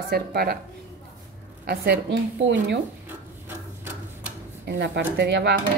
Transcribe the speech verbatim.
hacer para hacer un puño en la parte de abajo